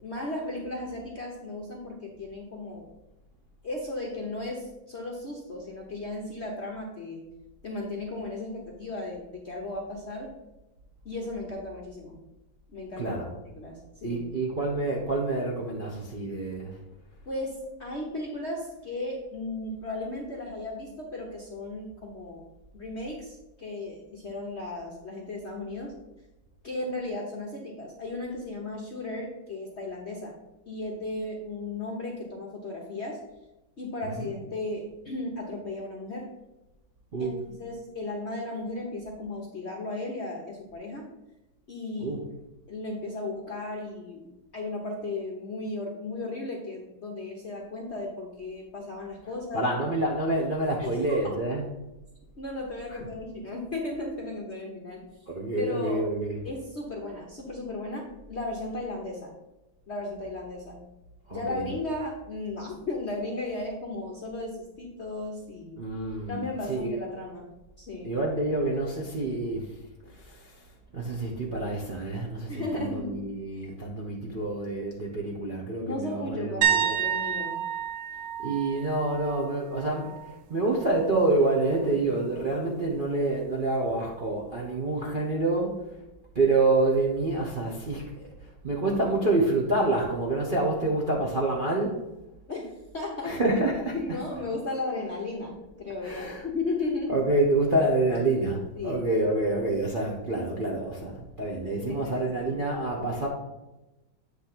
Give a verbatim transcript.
más las películas asiáticas me gustan porque tienen como eso de que no es solo susto, sino que ya en sí la trama te, te mantiene como en esa expectativa de, de que algo va a pasar, y eso me encanta muchísimo. Me encanta las Claro. películas. Sí. ¿Y, y cuál me, cuál me recomendás así de...? Pues hay películas que mm, probablemente las hayas visto, pero que son como remakes que hicieron las, la gente de Estados Unidos, que en realidad son asiáticas. Hay una que se llama Shooter, que es tailandesa, y es de un hombre que toma fotografías y por accidente atropella a una mujer. Uh, Entonces el alma de la mujer empieza como a hostigarlo a él y a, y a su pareja, y uh, lo empieza a buscar, y hay una parte muy, hor- muy horrible que donde él se da cuenta de por qué pasaban las cosas. Pará, no me la, no me, no me la spoilees, ¿eh? No, no te voy a contar el final. No te voy a contar el final. Ok, ok, Pero ok. es súper buena, súper, súper buena. La versión tailandesa. La versión tailandesa. Ya Ok. la gringa, no. La gringa ya es como solo de sustitos y cambian Mm, bastante la sí, trama. Sí. igual te digo que no sé si... No sé si estoy para esa, ¿eh? No sé si es tanto mi, tanto mi tipo de, de película. Creo que No me sos va a mucho poner un como poco... Black Mirror. Y no, no, me- o sea, me gusta de todo igual, ¿eh? Te digo, realmente no le, no le hago asco a ningún género, pero de mí, o sea, sí, me cuesta mucho disfrutarlas, como que no sé, a vos te gusta pasarla mal. No, me gusta la adrenalina, creo yo. Ok, te gusta la adrenalina. Ok, Sí. ok, ok, o sea, claro, claro, o sea, está bien, le decimos adrenalina a pasar